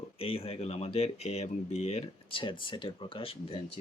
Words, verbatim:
এই হয়ে গেল আমাদের এ এবং বি এর ছেদ সেটের প্রকাশ ভেন